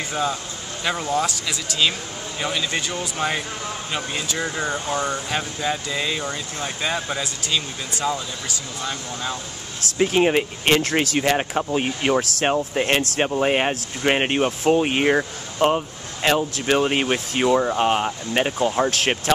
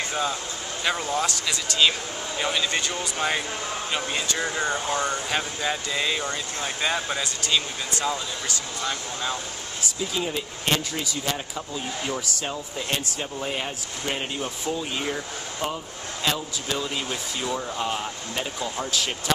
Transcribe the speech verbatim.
We've uh, never lost as a team. You know, individuals might, you know, be injured or, or have a bad day or anything like that, but as a team, we've been solid every single time going out. Speaking of injuries, you've had a couple yourself. The N C double A has granted you a full year of eligibility with your uh, medical hardship. Tell